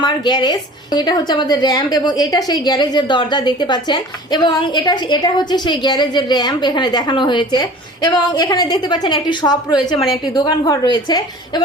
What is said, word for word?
আমার গ্যারেজ, এটা হচ্ছে আমাদের র্যাম্প এবং এটা সেই গ্যারেজের দরজা দেখতে পাচ্ছেন এবং এটা এটা হচ্ছে সেই গ্যারেজের র্যাম্প এখানে দেখানো হয়েছে এবং এখানে দেখতে পাচ্ছেন একটি শপ রয়েছে, মানে একটি দোকান ঘর রয়েছে এবং